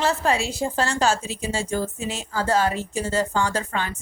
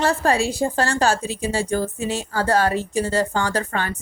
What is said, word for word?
class പരീക്ഷാഫലം കാത്തിരിക്കുന്ന ജോസിനെ അത് അറിയിക്കുന്നത് ഫാദർ ഫ്രാൻസിസ്